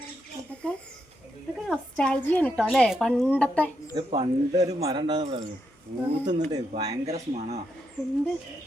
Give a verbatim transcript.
ഇതൊക്കെ ഇതൊക്കെ നൊസ്റ്റാൾജിയാണ് കേട്ടോ അല്ലേ? പണ്ടത്തെ പണ്ട് ഒരു മരം ഉണ്ടാകുന്നത് ഭയങ്കര സ്മരണ. എന്ത്